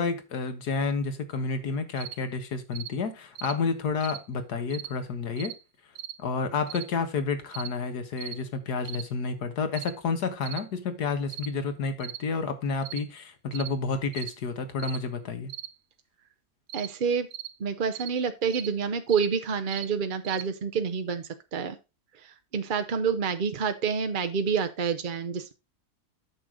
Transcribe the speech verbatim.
एक अ, जैन जैसे कम्युनिटी में क्या-क्या डिशेज़ बनती हैं? आप मुझे थोड़ा बताइए, थोड़ा समझाइए। और आपका क्या फ़ेवरेट खाना है जैसे जिसमें प्याज़ लहसुन नहीं पड़ता? और ऐसा कौन-सा खाना जिसमें प्याज़ लहसुन की ज़रूरत नहीं पड़ती है और अपने आप ही मतलब वो बहुत ही टेस्टी होता है? थोड़ा मुझे बताइए। ऐसे मेरे को ऐसा नहीं लगता है कि दुनिया में कोई भी खाना है जो बिना प्याज लहसुन के नहीं बन सकता है। इनफैक्ट हम लोग मैगी खाते हैं, मैगी भी आता है जैन जिस